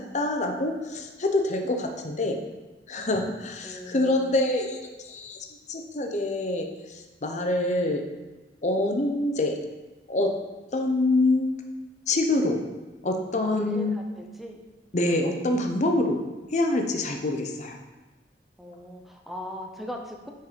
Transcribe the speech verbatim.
했다라고 해도 될 것 같은데 음. 그런데 이렇게 솔직하게 말을 언제 어떤 식으로 어떻게 해야 어떤 될지? 네 어떤 방법으로 해야 할지 잘 모르겠어요. 어. 아 제가 듣고